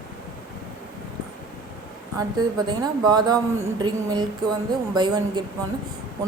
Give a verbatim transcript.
அடுத்தது பார்த்திங்கன்னா பாதாம் ட்ரிங்க் மில்க் வந்து பை ஒன் கெட் ஒன்